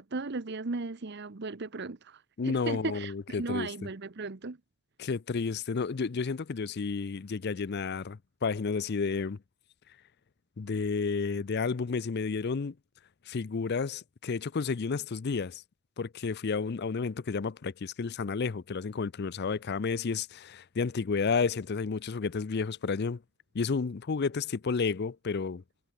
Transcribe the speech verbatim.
Todos los días me decía, vuelve pronto. No, qué No hay, triste. vuelve pronto. Qué triste. No, yo, yo siento que yo sí llegué a llenar páginas así de, de, de álbumes y me dieron figuras que de hecho conseguí una estos días. Porque fui a un, a un evento que se llama por aquí, es que el San Alejo, que lo hacen como el primer sábado de cada mes y es de antigüedades y entonces hay muchos juguetes viejos por allá. Y es un juguetes tipo Lego, pero